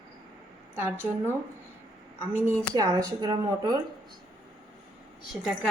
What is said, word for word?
তার জন্য আমি নিয়েছি আড়াইশো গ্রাম মটর, সেটাকে